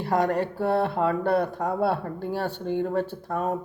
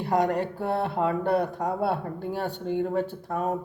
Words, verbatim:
ਹਰ ਇੱਕ ਹੱਡ ਥਾਵਾ ਹੱਡੀਆਂ ਸਰੀਰ ਵਿੱਚ ਥਾਂ